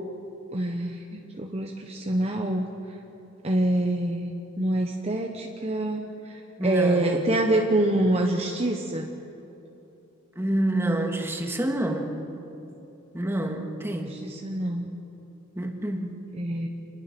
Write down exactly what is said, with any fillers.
eh, procurou esse profissional, eh, numa estética, eh, Não. tem a ver com a justiça? Não, justiça não. Não, tem. Justiça não. Mm-mm. É